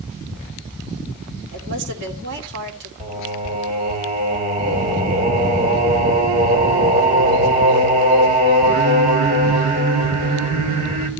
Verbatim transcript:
It must have been quite hard to